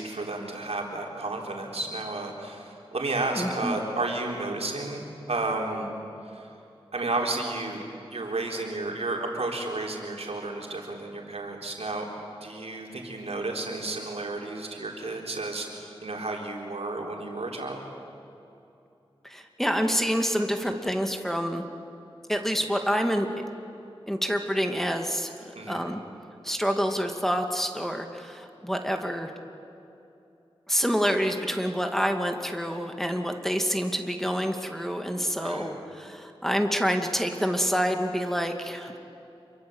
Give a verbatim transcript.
for them to have that confidence. Now, uh, let me ask, uh, are you noticing, um, I mean, obviously you you're raising your your approach to raising your children is different than your parents. Now, do you think you notice any similarities to your kids as, you know, how you were when you were a child? Yeah, I'm seeing some different things from at least what I'm in, interpreting as um, Mhm. struggles or thoughts or whatever similarities between what I went through and what they seem to be going through. And so I'm trying to take them aside and be like,